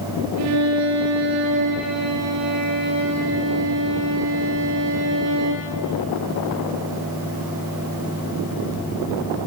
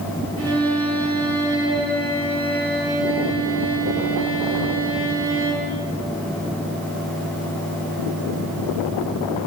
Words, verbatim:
(no speech)